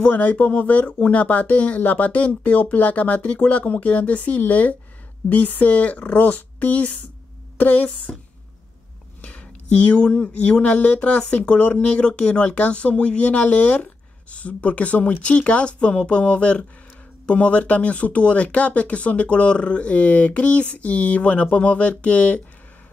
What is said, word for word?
Bueno, ahí podemos ver una patente, la patente o placa matrícula, como quieran decirle. Dice Rostis tres y, un, y unas letras en color negro que no alcanzo muy bien a leer porque son muy chicas. Como podemos ver, podemos ver también su tubo de escape, que son de color eh, gris. Y bueno, podemos ver que